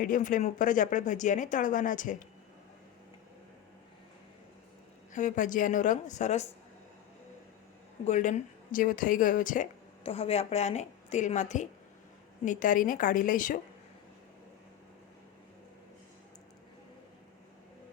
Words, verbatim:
Medium flame ઉપર જ આપણે ભજીયાને તળવાના છે। હવે ભજીયાનો રંગ સરસ ગોલ્ડન જેવો થઈ ગયો છે, તો હવે આપણે આને તેલમાંથી નિતારીને કાઢી લઈશું।